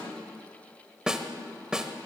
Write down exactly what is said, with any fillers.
(no speech)